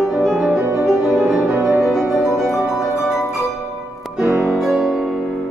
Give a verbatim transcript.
(no speech)